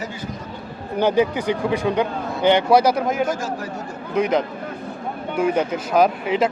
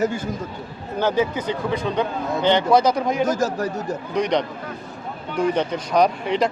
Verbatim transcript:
Heavy সুন্দর না, দেখতেছি খুবই সুন্দর। কয় দাঁতের ভাই? দুই দাঁত ভাই, দুই দাঁত। দুই দাঁত দুই দাঁতের সার। এটা